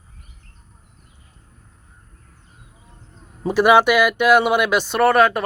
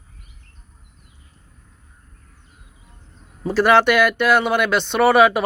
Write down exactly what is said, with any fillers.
നമുക്കിതിനകത്ത് ഏറ്റവും എന്ന് പറയുന്നത് ബസ് റോഡായിട്ട്